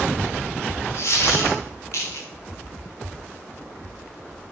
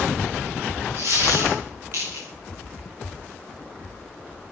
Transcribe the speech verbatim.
(no speech)